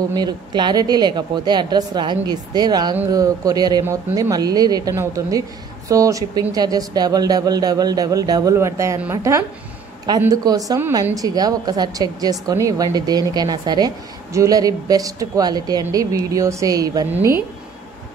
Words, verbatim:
మీరు క్లారిటీ లేకపోతే address wrong ఇస్తే రాంగ్ కొరియర్ ఏమవుతుంది, మళ్ళీ రిటర్న్ అవుతుంది. So shipping charges double double double double double పడతాయి అన్నమాట. అందుకోసం మంచిగా ఒకసారి చెక్ చేసుకొని ఇవ్వండి దేనికైనా సరే. జ్యువెలరీ బెస్ట్ క్వాలిటీ అండి. వీడియోసే ఇవన్నీ.